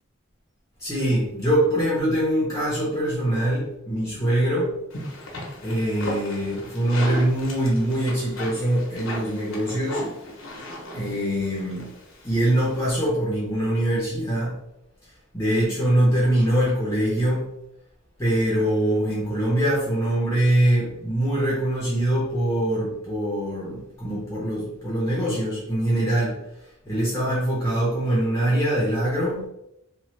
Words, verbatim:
Sí, yo por ejemplo tengo un caso personal, mi suegro eh, fue un hombre muy, muy exitoso en los negocios eh, y él no pasó por ninguna universidad, de hecho no terminó el colegio, pero en Colombia fue un hombre muy reconocido por, por, como por los, por los negocios en general. Él estaba enfocado como en un área del agro